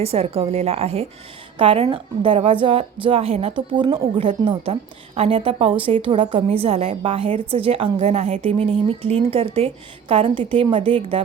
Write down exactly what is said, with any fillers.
सरकवलेला आहे, कारण दरवाजा जो आहे ना तो पूर्ण उघडत नव्हता. आणि आता पाऊसही थोडा कमी झाला आहे. बाहेरचं जे अंगण आहे ते मी नेहमी क्लीन करते, कारण तिथे मध्ये एकदा